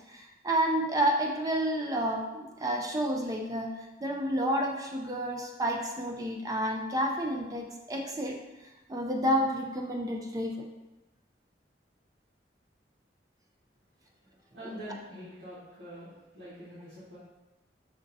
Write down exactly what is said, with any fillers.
and uh, it will uh, uh, shows like uh, there are a lot of sugar spikes noted and caffeine intakes exit uh, without recommended level. And then he talk uh, like in a December.